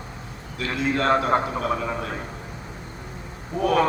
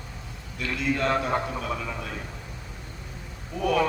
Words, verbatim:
ਦਿੱਲੀ ਦਾ ਤਖਤ ਬਦਲਣ ਲਈ ਉਹ